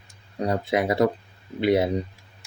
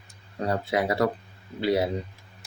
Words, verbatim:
นะครับแสงกระทบเหรียญ